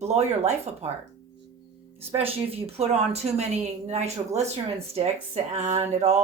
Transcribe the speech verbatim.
blow your life apart. Especially if you put on too many nitroglycerin sticks and it all